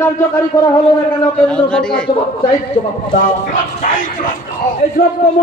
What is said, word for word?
কার্যকারী করা হলো না কেন? কেন্দ্র সরকার জবাব চাই, জবাব দাও। এই